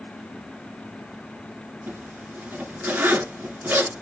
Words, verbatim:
(no speech)